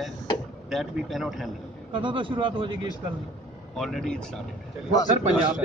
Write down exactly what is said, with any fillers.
that we cannot handle. कदों तो शुरुआत हो जाएगी इस कल? Already it started. Sir Punjab